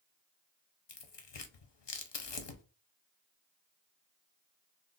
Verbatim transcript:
(no speech)